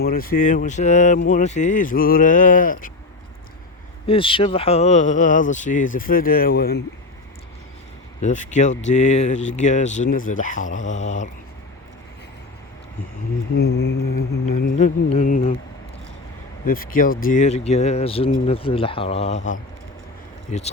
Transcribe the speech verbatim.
مرسي وسام مرسي زرار الشبحة صيد فداون افكر دير القازن ذي الحرار افكر دير قازن ذي الحرار